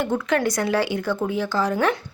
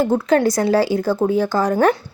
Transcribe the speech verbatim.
Good கண்டிஷனில் இருக்கக்கூடிய காருங்க.